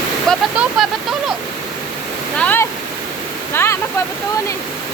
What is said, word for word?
เปิดประตูเปิดประตูลูกเลยละมาเปิดประตูนี่